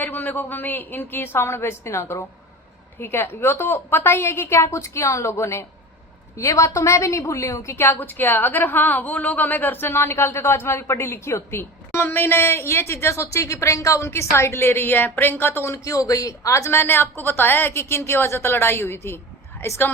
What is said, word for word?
मेरी मम्मी को मम्मी इनकी सामने बेइज्जती ना करो, ठीक है। वो तो पता ही है कि क्या कुछ किया उन लोगों ने, ये बात तो मैं भी नहीं भूली हूँ कि क्या कुछ किया। अगर हाँ वो लोग हमें घर से ना निकालते तो आज मैं भी पढ़ी लिखी होती। मम्मी ने ये चीजें सोची कि प्रियंका उनकी साइड ले रही है, प्रियंका तो उनकी हो गई। आज मैंने आपको बताया है कि किन की वजह से लड़ाई हुई थी। इसका